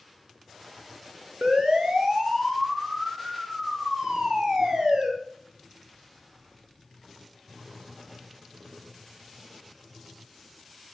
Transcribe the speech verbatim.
(no speech)